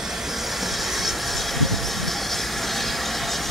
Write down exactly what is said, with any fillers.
(no speech)